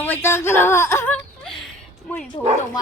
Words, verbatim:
ไม่เจอกันแล้วอะมือถูถูมา